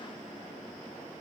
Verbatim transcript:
(no speech)